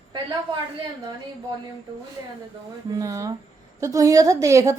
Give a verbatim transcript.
ਪਹਿਲਾ ਪਾਰਟ ਲਿਆਂਦਾ ਨਹੀਂ, ਵੋਲਿਊਮ ਟੂ ਹੀ ਲਿਆਂਦਾ ਦੋਵੇਂ। ਨਾ ਤੇ ਤੁਸੀਂ ਉੱਥੇ ਦੇਖ